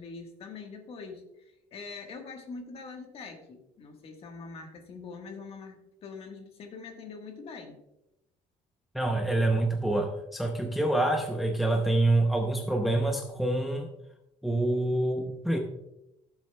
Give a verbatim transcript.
ver isso também depois. É, eu gosto muito da Logitech. Não sei se é uma marca assim boa, mas é uma marca que pelo menos sempre me atendeu muito bem. Não, ela é muito boa. Só que o que eu acho é que ela tem um- alguns problemas com o pre-